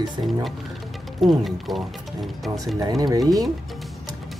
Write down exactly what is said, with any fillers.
diseño único. Entonces la N B I